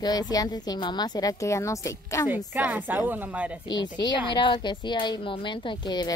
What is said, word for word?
Yo decía antes que mi mamá, ¿será que ella no se cansa? Se cansa uno, madrecita. Y sí, yo miraba que sí hay momentos en que de verdad